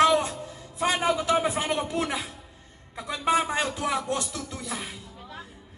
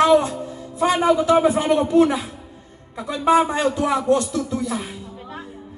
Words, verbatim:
Au fana ko to be fama ko puna. Ka ko mama eu to agosto tu ya.